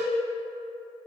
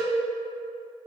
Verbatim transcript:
(no speech)